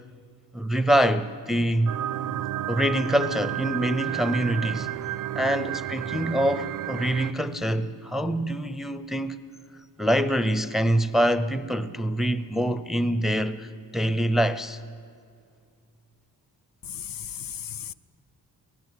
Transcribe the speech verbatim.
revived the reading culture in many communities. And speaking of reading culture, how do you think libraries can inspire people to read more in their daily lives?